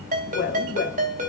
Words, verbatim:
Well, well.